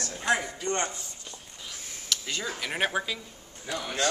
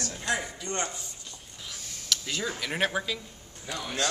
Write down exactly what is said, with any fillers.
Hi, do uh... Is your internet working? No. No.